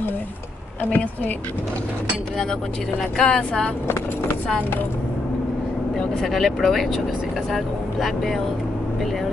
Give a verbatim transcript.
A ver, también estoy entrenando con Chito en la casa, usando. Tengo que sacarle provecho, que estoy casada con un black belt peleador